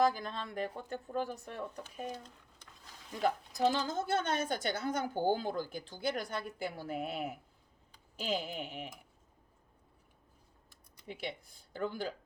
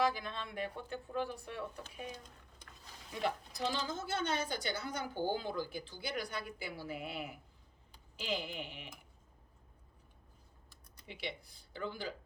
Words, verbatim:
하기는 하는데 꽃대 부러졌어요. 어떡해요. 그러니까 저는 혹여나해서 제가 항상 보험으로 이렇게 두 개를 사기 때문에 예, 예, 예. 이렇게 여러분들